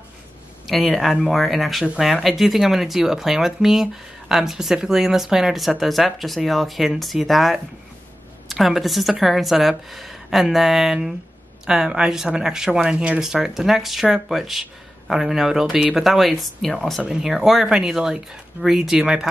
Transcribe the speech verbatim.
I need to add more and actually plan. I do think I'm going to do a plan with me, um, specifically in this planner to set those up, just so y'all can see that. Um, but this is the current setup. And then um, I just have an extra one in here to start the next trip, which I don't even know what it'll be, but that way it's, you know, also in here. Or if I need to like redo my